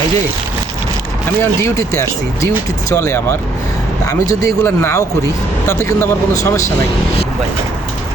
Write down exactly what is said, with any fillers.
এই যে আমি এখন ডিউটিতে আসছি, ডিউটিতে চলে আমার, আমি যদি এগুলো নাও করি তাতে কিন্তু আমার কোনো সমস্যা নাই ভাই।